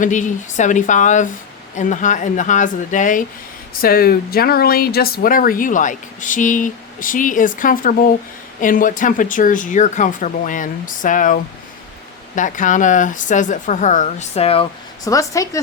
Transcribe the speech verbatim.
seventy, seventy-five in the high in the highs of the day. So generally just whatever you like. She she is comfortable in what temperatures you're comfortable in. So that kind of says it for her. So so let's take this